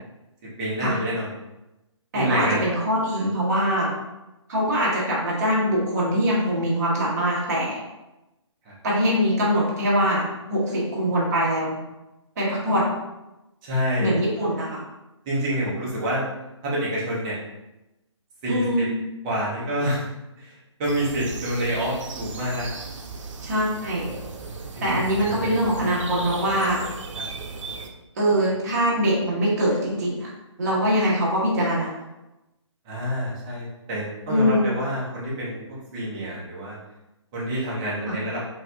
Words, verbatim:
สิบ ปีน่าค่ะ มีแน่นอน แตมี่ก็อาจจะเปอะไรครับ? ็นข้อดี เพราะว่าเขาก็อาจจะกลับมาจ้างบุคคลที่ยังคงมีความสามารถ แต่ครับ ประเทศนี้กำหนดแค่ว่า หกสิบ คุณควรไปแล้ว ไปพักผ่อน ใชเหมือน่ ญี่ปุ่นน่ะค่ะ จริง ๆ เนี่ยผมรู้สึกว่า ถ้าเป็นเอกชนเนี่ย สอืี่สิบ ม กว่านี่ ก็ ก็มีสิทธิ์โดน lay off สูงมากแล้ว ใช่ แตอือ่อันนี้มันก็เป็นเรื่องของอนาคตเนาะว่า ครับ เออ ถ้าเด็กมันไม่เกิดจริง ๆ อะ เราว่ายังไงเขาก็พิจารณา อา ใช่ แต่ต้อองยอมรับเลยว่า ืม คนที่เป็นพวก Senior หรือว่าคนที่ทำงานค่ในะ ระดับ